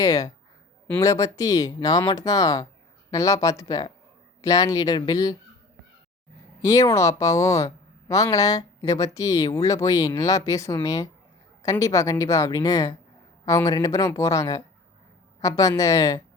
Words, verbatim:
உங்களை பற்றி நான் மட்டும்தான் நல்லா பார்த்துப்பேன். Clan leader bill. ஈரோட அப்பாவோ வாங்களேன் இதை பற்றி உள்ளே போய் நல்லா பேசுவோமே. கண்டிப்பாக கண்டிப்பாக அப்படின்னு அவங்க ரெண்டு பேரும் போகிறாங்க. அப்போ அந்த